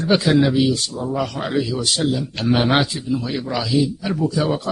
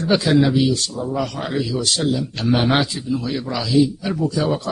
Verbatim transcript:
بكى النبي صلى الله عليه وسلم لما مات ابنه إبراهيم البكاء وقال